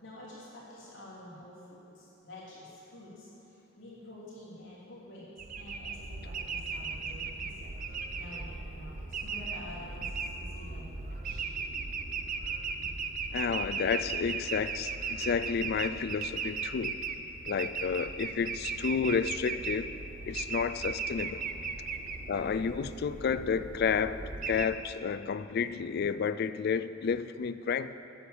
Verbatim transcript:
Now I just practice um, whole foods, veggies, fruits, lean protein, and whole grains, and I still practice um, doing pizza now and then. Uh, it's more about consistency than perfection. Ah, that's exact, exactly my philosophy too. Like, uh, if it's too restrictive, it's not sustainable. Uh, I used to cut the crab caps uh, completely, uh, but it left, left me cranky.